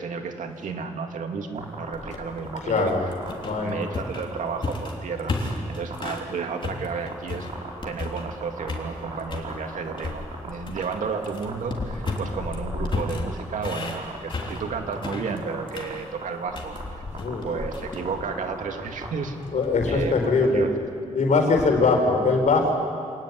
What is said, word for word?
señor que está en China no hace lo mismo, no replica lo mismo que claro. yo, no me echa todo el trabajo por tierra. Entonces, la otra clave aquí es tener buenos socios, buenos compañeros de viaje, ya te digo, llevándolo a tu mundo, pues como en un grupo de música, bueno, que si tú cantas muy bien, pero que toca el bajo, pues se equivoca cada tres meses. Eso es terrible. Y más si es el bajo. El bajo